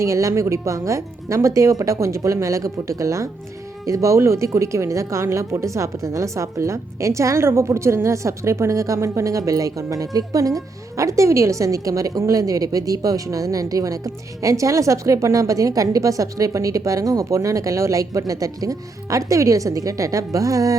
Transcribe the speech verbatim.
எல்லாமே குடிப்பாங்க. நம்ம தேவைப்பட்டால் கொஞ்சம் போல் மிளகு போட்டுக்கலாம். இது பவுலில் ஊற்றி குடிக்க வேண்டியதான். கான்லாம் போட்டு சாப்பிட்றதுனால சாப்பிட்லாம். என் சேனல் ரொம்ப பிடிச்சிருந்தா சப்ஸ்கிரைப் பண்ணுங்கள், கமெண்ட் பண்ணுங்கள், பெல் ஐக்கான் பண்ண கிளிக் பண்ணுங்கள். அடுத்த வீடியோவில் சந்திக்க மாதிரி உங்களை இந்த வீடியோ போய் தீபா விஸ்வநாதன். நன்றி, வணக்கம். என் சேனலை சப்ஸ்கிரைப் பண்ணால் பார்த்தீங்கன்னா கண்டிப்பாக சப்ஸ்கிரைப் பண்ணிவிட்டு பாருங்கள். உங்கள் பொண்ணான கல்ல ஒரு லைக் பட்டனை தட்டிடுங்க. அடுத்த வீடியோவில் சந்திக்கிறேன். டாட்டா, பாய்.